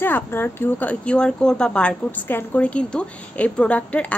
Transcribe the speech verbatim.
আপনারা Q QR code বা barcode scan করে কিন্তু এই প্রোডাক্টের